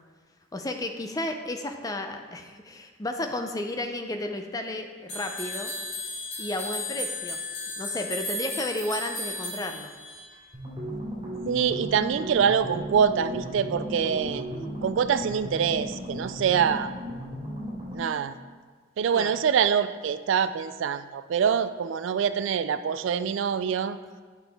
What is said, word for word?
O sea que quizá es hasta, vas a conseguir a alguien que te lo instale rápido y a buen precio. No sé, pero tendrías que averiguar antes de comprarlo. Sí, y también quiero algo con cuotas, ¿viste? Porque con cuotas sin interés, que no sea nada. Pero bueno, eso era lo que estaba pensando. Pero como no voy a tener el apoyo de mi novio,